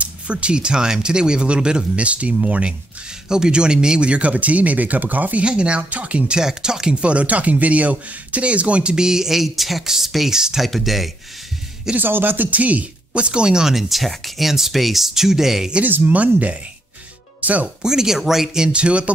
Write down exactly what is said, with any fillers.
for tea time. Today we have a little bit of misty morning. Hope you're joining me with your cup of tea, maybe a cup of coffee, hanging out, talking tech, talking photo, talking video. Today is going to be a tech space type of day. It is all about the tea. What's going on in tech and space today? It is Monday. So we're going to get right into it. But